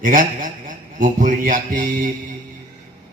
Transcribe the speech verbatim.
ya kan, ngumpulin yatim,